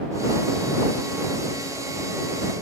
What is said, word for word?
(no speech)